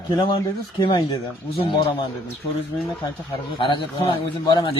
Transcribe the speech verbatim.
Kelaman dedingiz, kelmang dedim. O'zim boraman dedim. to'rt yuz mingni qancha xarajat? Xarajat qilmang, o'zim boraman.